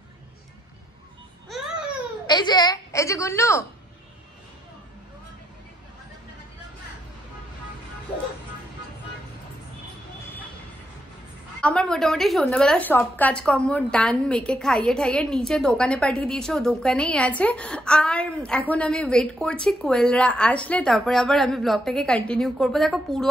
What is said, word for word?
এই যে এই যে গুন্নু আমার মোটামুটি সন্ধ্যাবেলা সব কাজকর্ম ডান, মেয়েকে খাইয়ে ঠাইয়ে নিচে দোকানে পাঠিয়ে দিয়েছে, ও দোকানেই আছে। আর এখন আমি ওয়েট করছি কোয়েলরা আসলে তারপরে আবার আমি ব্লগটাকে কন্টিনিউ করবো। দেখো পুরো